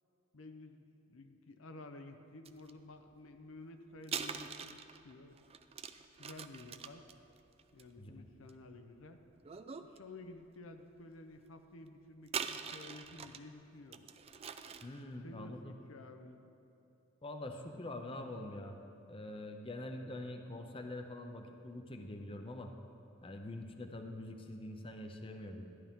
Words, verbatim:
Ben de ara ara gittiğim burada bak, Mehmet Kaya'da çıkıyor. Güzel bir yapay. Yani bizim efsanelerle güzel. Random? Sonra gidip birazcık böyle haftayı bitirmek için seyretmeyi düşünüyor. Hmm, anladım. Valla şükür abi, ne yapalım ya. Ee, genellikle hani konserlere falan vakit buldukça gidebiliyorum ama yani gün içinde tabii müziksiz bir insan yaşayamıyor.